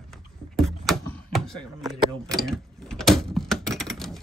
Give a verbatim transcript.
In a second, let me get it open here.